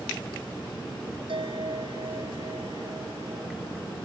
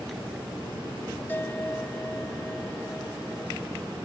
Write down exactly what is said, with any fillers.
(no speech)